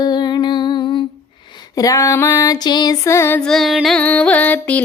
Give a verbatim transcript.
रामाचे सजण व